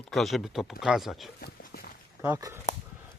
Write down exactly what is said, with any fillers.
żeby to pokazać. Tak?